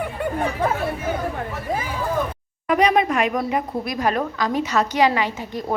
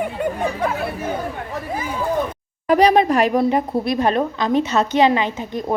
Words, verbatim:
তবে আমার ভাই বোনরা খুবই ভালো, আমি থাকি আর নাই থাকি